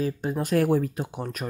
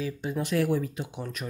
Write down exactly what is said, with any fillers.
Eh, pues no sé, huevito con chorizo.